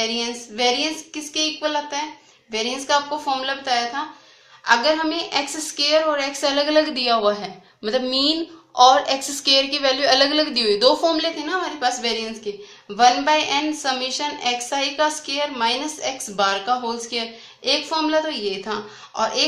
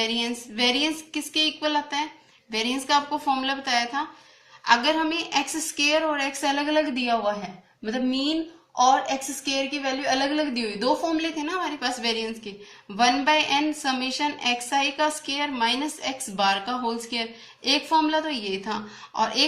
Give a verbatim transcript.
Variance, variance किसके equal आता है, वेरिएंस का आपको फॉर्मूला बताया था। अगर हमें एक्स स्क्वायर और एक्स अलग अलग दिया हुआ है, मतलब मीन और एक्स स्क्वायर की वैल्यू अलग अलग दी हुई, दो फॉर्मूले थे ना हमारे पास वेरिएंस के, one by N summation x आई का स्क्वायर माइनस एक्स बार का होल स्क्वायर, एक फॉर्मूला तो ये था और एक